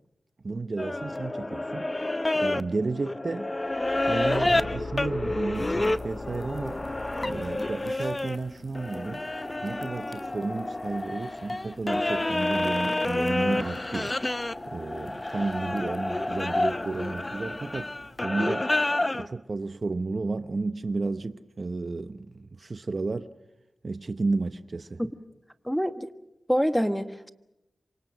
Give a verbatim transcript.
Bunun cezasını sen çekiyorsun. Yani gelecekte düşünüyorum vesaire ama iş altından şunu anladım. Ne kadar çok sorumluluk sahibi olursan o kadar çok kendini artıyor. Kendini bir olmak güzel, direktör olmak güzel. Fakat kendine çok fazla sorumluluğu var. Onun için birazcık e, şu sıralar e, çekindim açıkçası. Ama bu arada hani